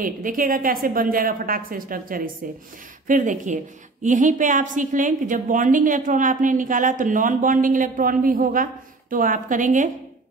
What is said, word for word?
Eight. देखिएगा कैसे बन जाएगा फटाक से स्ट्रक्चर इससे। फिर देखिए यहीं पे आप सीख लें कि जब बॉन्डिंग इलेक्ट्रॉन आपने निकाला तो नॉन बॉन्डिंग इलेक्ट्रॉन भी होगा, तो आप करेंगे